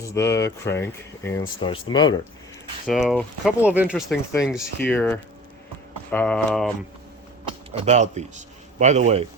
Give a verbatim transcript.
the crank and starts the motor. So a couple of interesting things here um, about these. By the way,